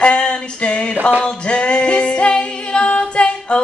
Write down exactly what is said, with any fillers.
And he stayed all day. He stayed all day.